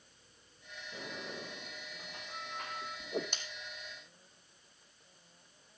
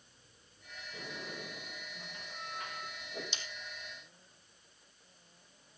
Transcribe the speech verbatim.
(no speech)